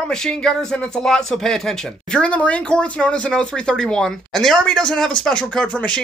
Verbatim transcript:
machine gunners, and it's a lot, so pay attention. If you're in the Marine Corps, it's known as an O three thirty-one, and the Army doesn't have a special code for machine